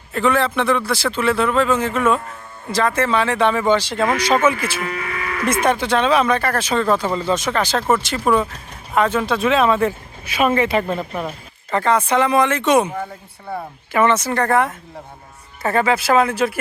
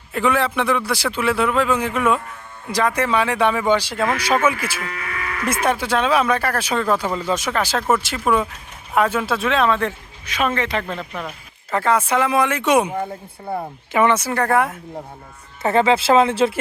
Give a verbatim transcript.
এগুলো আপনাদের উদ্দেশ্যে তুলে ধরবো এবং এগুলো যাতে মানে দামে বয়সে কেমন সকল কিছু বিস্তারিত জানাবো আমরা কাকার সঙ্গে কথা বলি। দর্শক আশা করছি পুরো আয়োজনটা জুড়ে আমাদের সঙ্গেই থাকবেন আপনারা। কাকা আসসালামু আলাইকুম। ওয়ালাইকুম আসসালাম। কেমন আছেন কাকা? আলহামদুলিল্লাহ ভালো আছি। কাকা ব্যবসা বাণিজ্যর